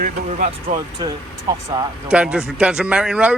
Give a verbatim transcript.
But we're about to drive to Tosar. Down, down St Martin Road.